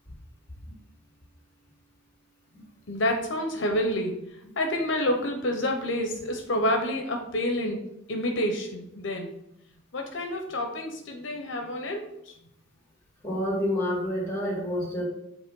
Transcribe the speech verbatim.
That sounds heavenly. I think my local pizza place is probably a pale in imitation then. What kind of toppings did they have on it? For the margarita, it was just